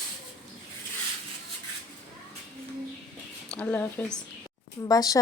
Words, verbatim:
আল্লাহ হাফেজ। বাসা